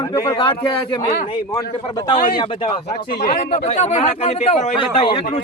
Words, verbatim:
paper card થયા છે નહીં મોન પેપર બતાવો અહીંયા બધા સાક્ષી છે બતાવો પેપર હોય બતાવો